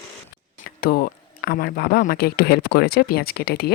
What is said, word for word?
তো আমার বাবা আমাকে একটু হেল্প করেছে পেঁয়াজ কেটে দিয়ে।